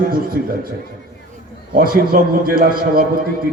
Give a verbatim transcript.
উপস্থিত আছে। অসীমবাবু জেলার সভাপতি।